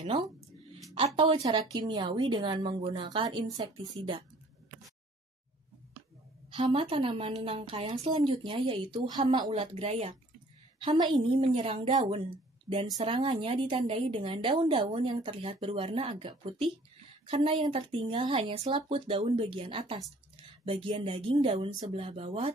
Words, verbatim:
atau cara kimiawi dengan menggunakan insektisida. Hama tanaman nangka yang selanjutnya yaitu hama ulat gerayak. Hama ini menyerang daun, dan serangannya ditandai dengan daun-daun yang terlihat berwarna agak putih, karena yang tertinggal hanya selaput daun bagian atas. Bagian daging daun sebelah bawah